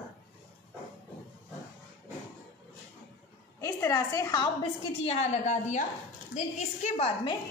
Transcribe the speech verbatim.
इस तरह से हाफ बिस्किट यहाँ लगा दिया। देन इसके बाद में